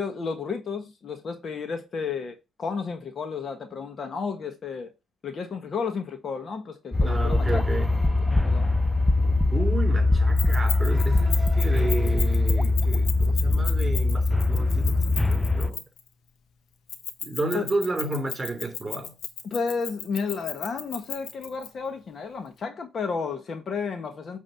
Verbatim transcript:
Los burritos los puedes pedir este, con o sin frijol, o sea, te preguntan, oh, que este, ¿lo quieres con frijol o sin frijol? No, pues que con ah, ok, machaca. ok. Uy, machaca, pero es, es que de, ¿cómo se llama? De Mazatlán, no. ¿Dónde es la mejor machaca que has probado? Pues, mira, la verdad, no sé de qué lugar sea originaria la machaca, pero siempre me ofrecen